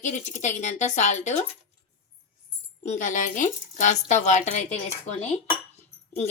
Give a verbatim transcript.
రుచికి తగినంత సాల్ట్, ఇంకా అలాగే కాస్త వాటర్ అయితే వేసుకొని